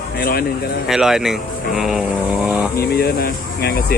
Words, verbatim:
ให้ร้อยหนึ่งก็ได้ให้ร้อยหนึ่งอ๋อมีไม่เยอะนะงานเกษตร